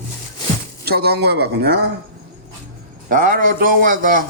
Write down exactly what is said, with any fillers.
၆သောင်းခွဲပါခင်ဗျာဒါကတော့တောဝက်သား